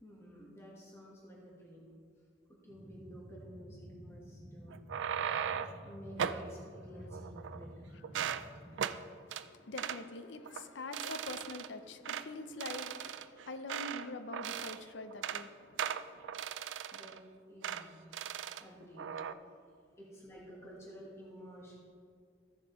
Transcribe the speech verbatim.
Hmm, that sounds like a dream. Cooking with local music must uh, make the experience even better. Definitely, it adds a personal touch. It feels like I learn more about the culture that way. Then, yeah, agreed. It's like a cultural immersion.